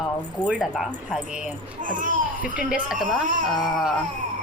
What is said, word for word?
gold ಅಲ್ಲ, ಹಾಗೆ ಅದು ಫಿಫ್ಟೀನ್ ಡೇಸ್ ಅಥವಾ